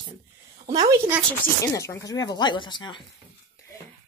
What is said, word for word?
him. Well, now we can actually see in this room because we have a light with us now.